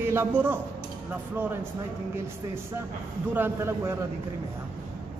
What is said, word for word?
Elaborò la Florence Nightingale stessa durante la guerra di Crimea.